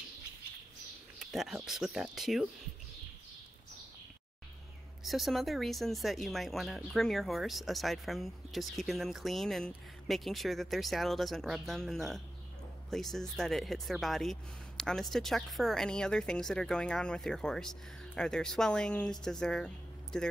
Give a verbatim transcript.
That helps with that too. So some other reasons that you might want to groom your horse, aside from just keeping them clean and making sure that their saddle doesn't rub them in the places that it hits their body, um, is to check for any other things that are going on with your horse. Are there swellings? Does there, do their